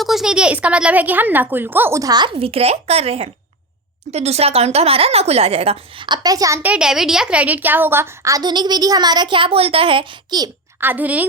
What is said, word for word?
तो कुछ नहीं दिया, इसका मतलब है कि हम नकुल को उधार विक्रय कर रहे हैं, तो दूसरा अकाउंट तो हमारा नकुल आ जाएगा। अब पहचानते हैं डेबिट या क्रेडिट क्या होगा। आधुनिक विधि हमारा क्या बोलता है कि आधुनिक